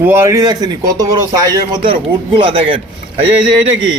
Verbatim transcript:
Quality দেখছেন কত বড় সাইজের মধ্যে আর হুডগুলা দেখেন। এই যে এটা কি